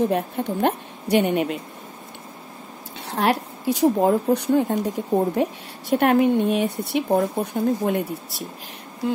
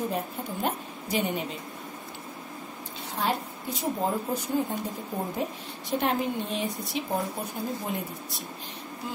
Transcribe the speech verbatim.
ব্যাখ্যা তোমরা জেনে নেবে। আর কিছু বড় প্রশ্ন এখান থেকে করবে, সেটা আমি নিয়ে এসেছি, বড় প্রশ্ন আমি বলে দিচ্ছি।